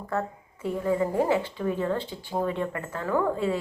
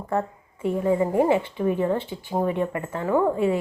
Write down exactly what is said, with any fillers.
ఇంకా తీయలేదండి. నెక్స్ట్ వీడియోలో stitching video పెడతాను. ఇది